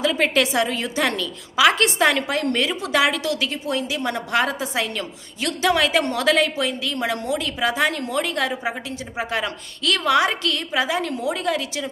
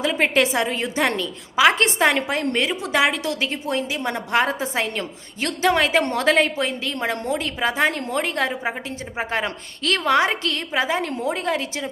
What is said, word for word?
మొదలుపెట్టేశారు యుద్ధాన్ని. పాకిస్తాన్పై మెరుపు దాడితో దిగిపోయింది మన భారత సైన్యం. యుద్ధం అయితే మొదలైపోయింది. మన మోడీ ప్రధాని మోడీ గారు ప్రకటించిన ప్రకారం ఈ వారికి ప్రధాని మోడీ గారు ఇచ్చిన